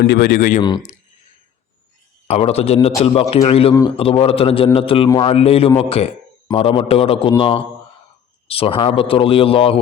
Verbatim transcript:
വേണ്ടി വരികയും അവിടുത്തെ ജന്നത്തുൽ ബഖീഇലും അതുപോലെ തന്നെ ജന്നത്തുൽ മുഅല്ലയിലുമൊക്കെ മറമട്ട് കിടക്കുന്ന സ്വഹാബത്ത് റളിയല്ലാഹു